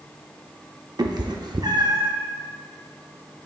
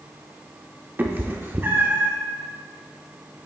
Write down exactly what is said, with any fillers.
(no speech)